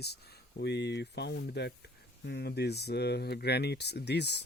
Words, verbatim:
We found that um, these uh, granites, these